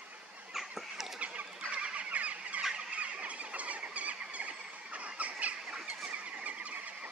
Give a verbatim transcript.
(no speech)